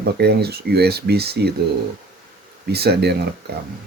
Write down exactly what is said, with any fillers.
pakai yang U S B C itu bisa dia ngerekam.